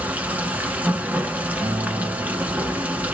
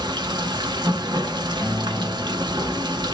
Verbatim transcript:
(no speech)